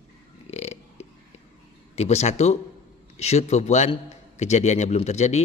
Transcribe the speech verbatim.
Tipe satu, shoot perempuan, kejadiannya belum terjadi.